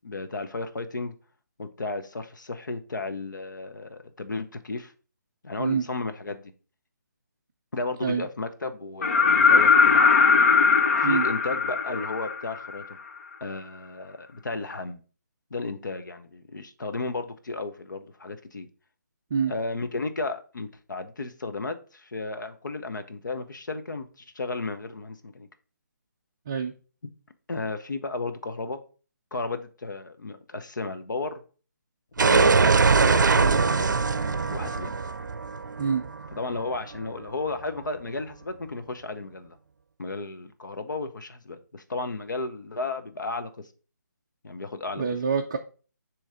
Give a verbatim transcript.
بتاع الفاير فايتنج، وبتاع الصرف الصحي، بتاع ال- تبريد التكييف. يعني هو اللي امم. بيصمم الحاجات دي. ده برضه بيبقى ايوه. في مكتب ومكيف وكل حاجة. في امم. الإنتاج بقى اللي هو بتاع الخراطة، آه، بتاع اللحام. ده الإنتاج، يعني بيستخدمون برضه كتير أوي في برضه في حاجات كتير. امم. آه، ميكانيكا متعددة الاستخدامات في كل الأماكن، بتاعي مفيش شركة بتشتغل من غير مهندس ميكانيكا. ايوه. آه، في بقى برضه كهرباء. كهرباء دي بت- متقسمة لباور وحاسبات. امم. فطبعا لو هو عشان لو لو هو حابب مجال مجال الحاسبات ممكن يخش عادي المجال ده، مجال الكهرباء، ويخش حاسبات. بس طبعا المجال ده بيبقى أعلى قسم، يعني بياخد أعلى ده اللي قسم. هو